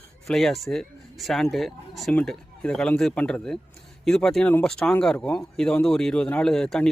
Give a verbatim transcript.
ஃப்ளையாஸு, sand, cement இதை கலந்து பண்ணுறது. இது பார்த்திங்கன்னா ரொம்ப ஸ்ட்ராங்காக இருக்கும். இதை வந்து ஒரு இருபது நாள் தண்ணி